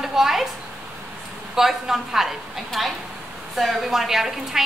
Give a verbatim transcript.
wide, both non-padded, okay? So we want to be able to contain